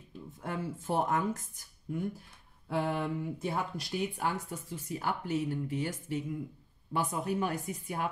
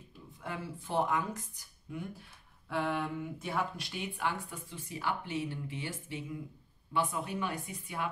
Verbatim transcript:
ähm, vor Angst. Hm? Ähm, die hatten stets Angst, dass du sie ablehnen wirst, wegen was auch immer es ist. Sie haben